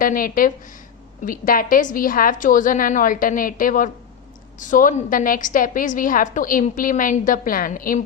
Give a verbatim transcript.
alternative, we, that is we have chosen an alternative, or so the next step is we have to implement the plan.